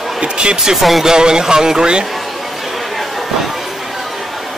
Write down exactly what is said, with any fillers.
It keeps you from going hungry.